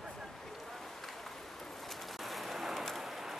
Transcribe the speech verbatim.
(no speech)